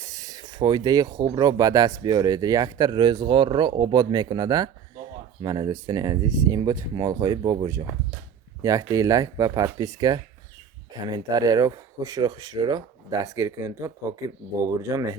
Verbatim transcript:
foydayi خوبро به دست بیارید. یک روزگار رو آباد میکنه. من دوستان عزیز این بود مالهای بابرجا. یک لایک و подписка комментарий رو خوش رو خوش رو دستگیر کنید تا که بابرجا